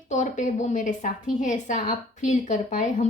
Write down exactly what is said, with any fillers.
तौर पे वो मेरे साथी हैं, ऐसा आप फील कर पाए। हम